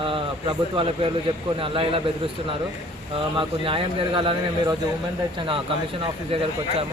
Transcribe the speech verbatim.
ప్రభుత్వాల పేర్లు చెప్పుకొని అలా ఇలా బెదిరిస్తున్నారు. మాకు న్యాయం జరగాలని మేము ఈరోజు ఉమెన్ రైట్స్ కమిషన్ ఆఫీస్ దగ్గరకు వచ్చాము.